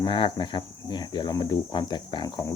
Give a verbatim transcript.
มากนะครับเนี่ยเดี๋ยวเรามาดูความแตกต่างของ